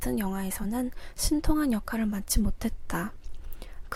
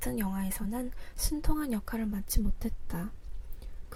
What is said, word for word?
같은 영화에서는 신통한 역할을 맡지 못했다.